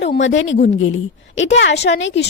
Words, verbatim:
रूममध्ये निघून गेली. इथे आशाने किशोर